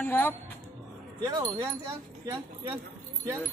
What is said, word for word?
Ngập. Tiến đâu, tiến, tiến, tiến, tiến, tiến.